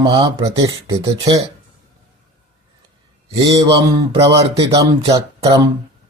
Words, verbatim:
માં પ્રતિષ્ઠિત છે. એવં પ્રવર્તિતમ ચક્રમ